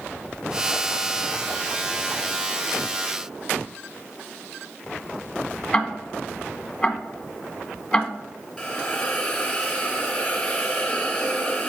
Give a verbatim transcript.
(no speech)